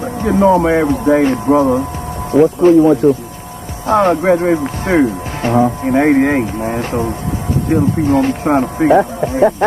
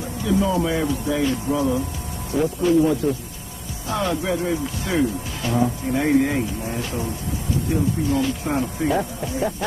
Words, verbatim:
Your normal average day, brother. What school you went to? I graduated from Stewart uh-huh. in eighty-eight, man. So still people gonna be trying to figure out.